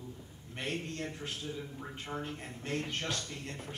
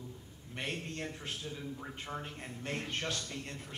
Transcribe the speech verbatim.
may be interested in returning and may just be interested